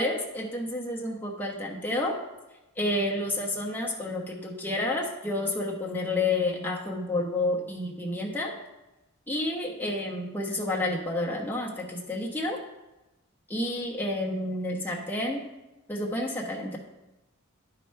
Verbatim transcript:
Entonces es un poco al tanteo. Eh, lo sazonas con lo que tú quieras. Yo suelo ponerle ajo en polvo y pimienta. Y eh, pues eso va a la licuadora, ¿no? Hasta que esté líquido. Y en el sartén, pues lo pones a calentar.